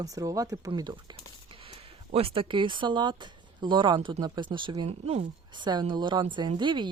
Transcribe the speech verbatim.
консервувати помідорки. Ось такий салат. Лоран, тут написано, що він, ну, це не Лоран, це ендивій.